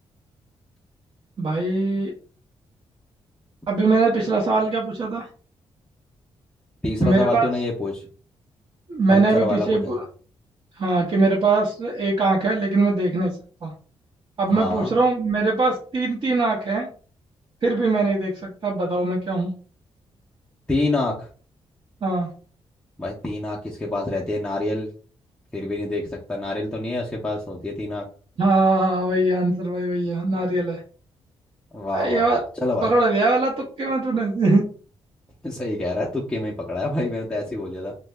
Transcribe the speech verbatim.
भाई अभी मैंने पिछला सवाल क्या पूछा था? तीसरा मेरे सवाल तूने पास ये पूछ। मैंने पंचर अभी वाला पीछे पूछा। पू- हाँ, कि मेरे पास एक आंख है लेकिन मैं देख नहीं सकता। अब मैं पूछ हाँ। रहा हूँ, मेरे पास तीन तीन आंख है फिर भी मैं नहीं देख सकता, बताओ मैं क्या हूँ? तीन आंख। हाँ। भाई तीन आंख किसके पास रहती है? नारियल। फिर भी नहीं देख सकता, नारियल तो नहीं है उसके पास, होती है तीन आंख। हाँ हाँ, वही आंसर भाई, वही है, नारियल है। वाह भाई वाह, यार, चलो भाई। पकड़ लिया वाला तुक्के में तूने। सही कह रहा है, तुक्के में ही पकड़ा है भाई, मैंने तो ऐसे ही बोला था।